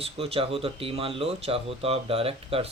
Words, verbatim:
इसको चाहो तो टी मान लो, चाहो तो आप डायरेक्ट कर